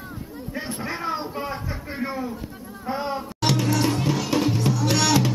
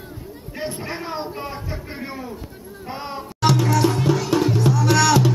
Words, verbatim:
एक सेनाओं का चक्रव्यूह